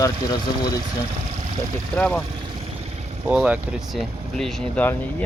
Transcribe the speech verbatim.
Стартера заводиться так як треба. По електриці ближній, дальній є.